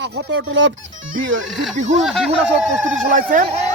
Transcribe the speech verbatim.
সত্তৰ তলত বিহু বিহু নাচৰ প্ৰস্তুতি চলাইছে।